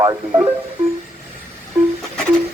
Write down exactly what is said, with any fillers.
I D